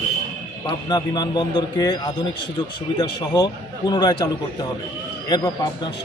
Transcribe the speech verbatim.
পাবনা বিমানবন্দরকে আধুনিক সুযোগ সুবিধা সহ পুনরায় চালু করতে হবে। এরপর পাবনা